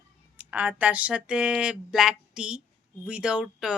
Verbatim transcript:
আর তার সাথে ব্ল্যাক টি উইদাউট